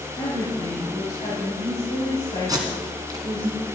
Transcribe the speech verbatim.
Everything looks at an easily deciphered. There's